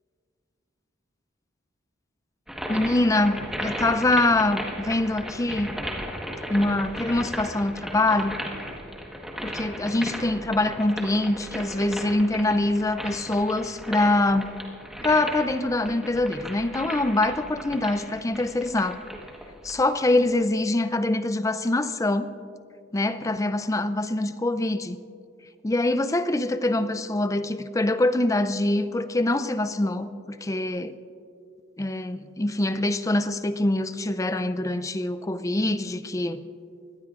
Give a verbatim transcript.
Menina, eu tava vendo aqui uma, teve uma situação no trabalho, porque a gente tem, trabalha com um cliente que às vezes ele internaliza pessoas para para dentro da, da empresa dele, né? Então é uma baita oportunidade para quem é terceirizado. Só que aí eles exigem a caderneta de vacinação, né, para ver a vacina, a vacina de Covid. E aí você acredita que teve uma pessoa da equipe que perdeu a oportunidade de ir porque não se vacinou, porque É, enfim, acreditou nessas fake news que tiveram aí durante o Covid, de que